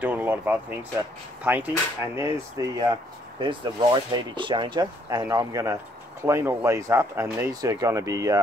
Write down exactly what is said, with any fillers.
doing a lot of other things, uh, painting, and there's the uh, there's the right heat exchanger, and I'm going to clean all these up, and these are going to be uh,